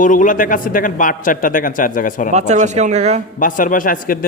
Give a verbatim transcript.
গরুগুলা দেখাচ্ছে, দেখেন বাচ্চাটা দেখেন চার জায়গায় ছড়ানো। বাচ্চার বয়স কেমন কাকা? বাচ্চার বয়স আজকের